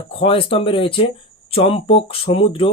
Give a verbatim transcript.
খ স্তম্ভে রয়েছে চম্পক সমুদ্র